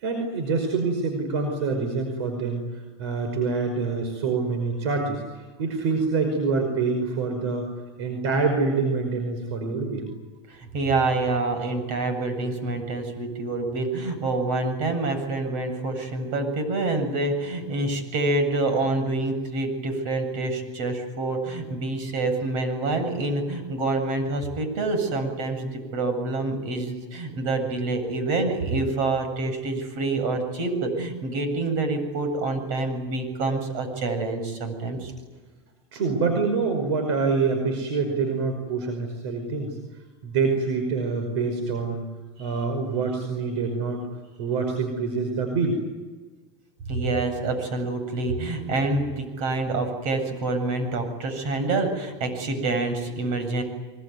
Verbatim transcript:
And just to be safe becomes a reason for them uh, to add uh, so many charges. It feels like you are paying for the entire building maintenance for your bill. Yeah, yeah, entire buildings maintenance with your bill. Oh, one time my friend went for simple paper and they instead on doing three different tests just for be safe. Meanwhile, in government hospitals, sometimes the problem is the delay. Even if a test is free or cheap, getting the report on time becomes a challenge sometimes. True, but you know what I appreciate? They do not push unnecessary things. They treat uh, based on uh, what's needed, not what increases the bill. Yes, absolutely. And the kind of case government doctors handle accidents, emergency